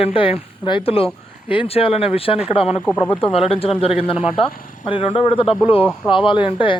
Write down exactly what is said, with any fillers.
అంటే రైతులు ఏం చేయాలనే విషయాన్ని ఇక్కడ మనకు ప్రభుత్వం వెల్లడించడం జరిగిందనమాట. మరి రెండో విడత డబ్బులు రావాలి అంటే